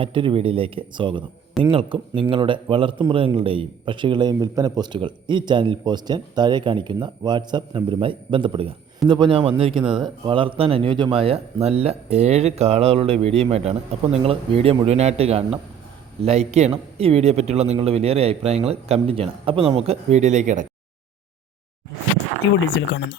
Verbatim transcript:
മറ്റൊരു വീഡിയോയിലേക്ക് സ്വാഗതം. നിങ്ങൾക്കും നിങ്ങളുടെ വളർത്തുമൃഗങ്ങളുടെയും പക്ഷികളുടെയും വിൽപ്പന പോസ്റ്റുകൾ ഈ ചാനലിൽ പോസ്റ്റ് ചെയ്യാൻ താഴെ കാണിക്കുന്ന വാട്സാപ്പ് നമ്പറുമായി ബന്ധപ്പെടുക. ഇന്നിപ്പോൾ ഞാൻ വന്നിരിക്കുന്നത് വളർത്താൻ അനുയോജ്യമായ നല്ല ഏഴ് കാളകളുടെ വീഡിയോയുമായിട്ടാണ്. അപ്പോൾ നിങ്ങൾ വീഡിയോ മുഴുവനായിട്ട് കാണണം, ലൈക്ക് ചെയ്യണം, ഈ വീഡിയോ പറ്റിയുള്ള നിങ്ങളുടെ വിലയേറിയ അഭിപ്രായങ്ങൾ കമൻറ്റ് ചെയ്യണം. അപ്പോൾ നമുക്ക് വീഡിയോയിലേക്ക് കിടക്കാം. ഈ വീഡിയോയിൽ കാണുന്ന